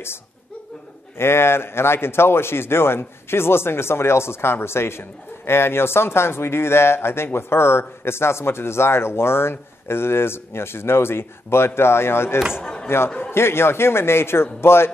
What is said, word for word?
And, and I can tell what she's doing. She's listening to somebody else's conversation. And, you know, sometimes we do that. I think with her, it's not so much a desire to learn as it is, you know, she's nosy. But, uh, you know, it's, you know, hu- you know, human nature. But